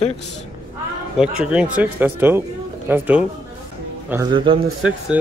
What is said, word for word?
Six. Electric green six. That's dope. That's dope. Other than the sixes.